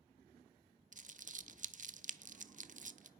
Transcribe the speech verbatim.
(no speech)